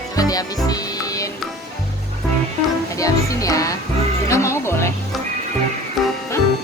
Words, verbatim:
Udah dihabisin. Udah dihabisin ya. Udah mau boleh.